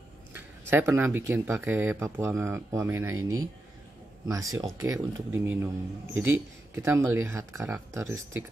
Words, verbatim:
Saya pernah bikin pakai Papua Wamena ini, masih oke okay untuk diminum. Jadi kita melihat karakteristik